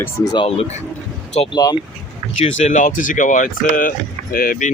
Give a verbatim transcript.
Aldık. Toplam iki yüz elli altı gigabaytı e,